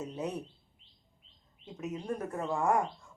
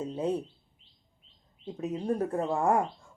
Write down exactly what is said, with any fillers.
இல்லை. இப்படி இருந்துருக்கிறவா